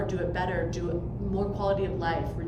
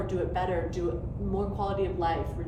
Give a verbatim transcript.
do it better, do it more quality of life,